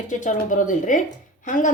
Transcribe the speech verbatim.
ಚಲೋ ಬರೋದಿಲ್ಲ ರೀ. ಹಂಗೆ